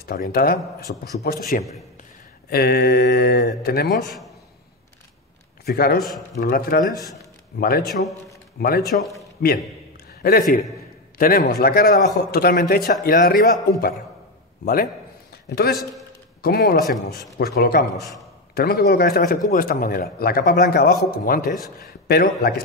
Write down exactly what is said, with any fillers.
Está orientada, eso por supuesto, siempre. Eh, tenemos, fijaros, los laterales, mal hecho, mal hecho, bien. Es decir, tenemos la cara de abajo totalmente hecha y la de arriba un par, ¿vale? Entonces, ¿cómo lo hacemos? Pues colocamos, tenemos que colocar esta vez el cubo de esta manera, la capa blanca abajo, como antes, pero la que